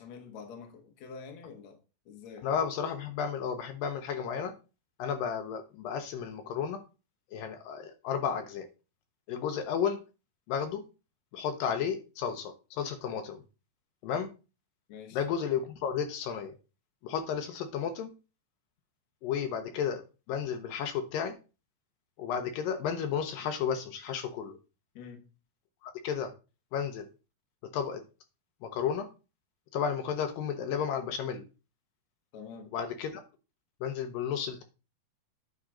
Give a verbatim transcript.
تعمل بعدها مك- كده يعني ولا ازاي؟ انا بقى بصراحه بحب اعمل اه بحب اعمل حاجه معينه. انا ب... ب... بقسم المكرونه يعني اربع اجزاء. الجزء الاول باخده، بحط عليه صلصه صلصه طماطم. تمام. ده ماشي. الجزء اللي بيكون في ارضيه الصينيه. بحط عليه صلصه طماطم، وبعد كده بنزل بالحشو بتاعي، وبعد كده بنزل بنص الحشو بس مش الحشو كله. مم. بعد كده بنزل بطبقه مكرونه. طبعا المكرونه دي هتكون متقلبه مع البشاميل. تمام. وبعد كده بنزل بالنص